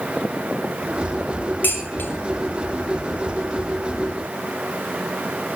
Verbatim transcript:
(no speech)